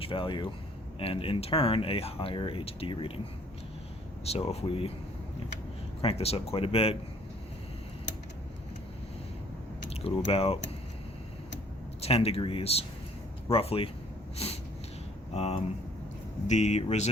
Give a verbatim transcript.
value, and in turn a higher A to D reading. So if we you know, crank this up quite a bit, go to about ten degrees roughly, um, the resistance